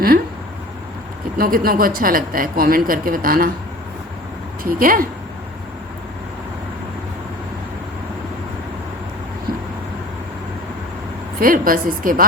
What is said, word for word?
हम्म कितनों कितनों को अच्छा लगता है कमेंट करके बताना, ठीक है। फिर बस इसके बाद